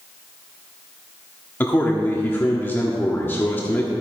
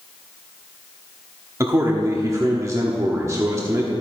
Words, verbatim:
Accordingly, he framed his inquiry so as to make